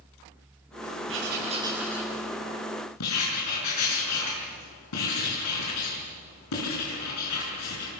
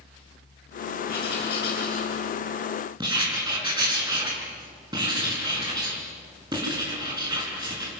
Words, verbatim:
(no speech)